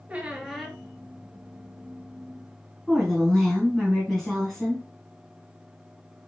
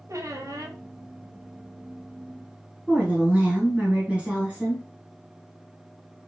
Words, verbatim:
"Poor little lamb," murmured Miss Allison.